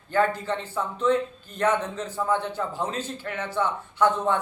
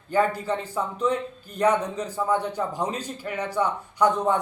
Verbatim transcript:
या ठिकाणी सांगतोय की या धनगर समाजाच्या भावनेशी खेळण्याचा हा जो